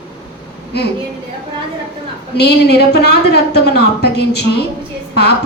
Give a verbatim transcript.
నేను నిరపరాధ రక్తమును అప్పగించి పాప